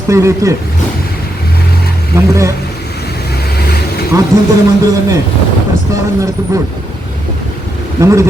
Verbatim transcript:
യിലേക്ക് നമ്മുടെ ആഭ്യന്തരമന്ത്രി തന്നെ പ്രസ്താവന നടത്തുമ്പോൾ നമ്മുടെ